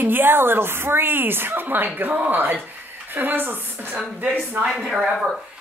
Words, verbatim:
yell, it'll freeze. Oh my God. This is the biggest nightmare ever.